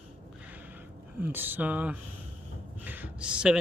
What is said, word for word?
It's uh, seven.